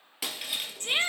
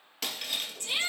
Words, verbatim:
(no speech)